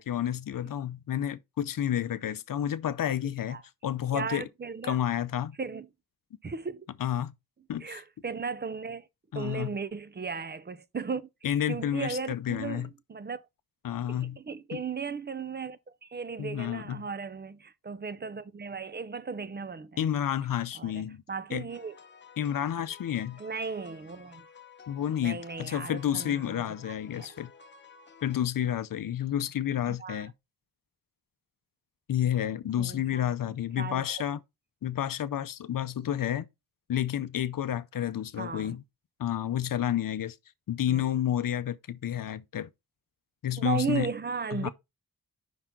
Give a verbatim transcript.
कि ऑनेस्टली बताऊँ, मैंने कुछ नहीं देख रखा इसका, मुझे पता है कि है और बहुत यार फिर ना कमाया था। फिर हाँ। फिर ना तुमने तुमने हाँ, मिस किया है कुछ तो। इंडियन फिल्म क्योंकि मिस अगर कर दी तुम मैंने। मतलब हाँ, इंडियन फिल्म में अगर तुमने ये नहीं देखा ना हाँ, हॉरर में, तो फिर तो तुमने भाई एक बार तो देखना बनता है। इमरान हाशमी। और बाकी ए, ये इमरान हाशमी है? नहीं, वो नहीं। वो नहीं है? नहीं नहीं अच्छा, फिर यार, दूसरी मना मना राज है आई किया। गेस, फिर फिर दूसरी राज होगी क्योंकि उसकी भी राज है। हाँ। ये है, दूसरी भी राज आ रही है, राज। बिपाशा। बिपाशा बासु, बासु तो है, लेकिन एक और एक्टर है दूसरा कोई। हाँ। हाँ, वो चला नहीं आई गेस। डीनो मोरिया करके कोई है एक्टर, जिसमें उसने। वही हाँ। हाँ,